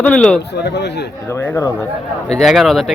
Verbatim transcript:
কত নিল? এগারো হাজার। এই যে এগারো হাজার টাকা